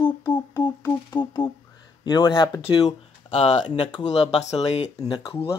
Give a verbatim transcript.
Boop, boop, boop, boop, boop, boop. You know what happened to uh, Nakula Basile... Nakula?